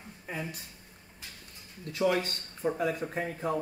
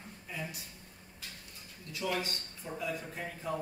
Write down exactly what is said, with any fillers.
And the choice for electrochemical